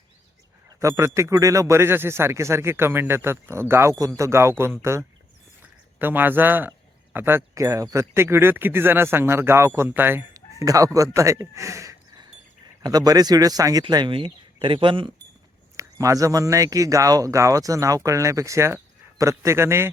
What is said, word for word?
तर प्रत्येक व्हिडिओला बरेच असे सारखे सारखे कमेंट येतात, गाव कोणतं गाव कोणतं. तर माझा आता प्रत्येक व्हिडिओत किती जण सांगणार गाव कोणतं आहे गाव कोणतं आहे. आता बरेच व्हिडिओ सांगितलं आहे मी, तरी पण माझं म्हणणं आहे की गाव गावाचं नाव कळण्यापेक्षा प्रत्येकाने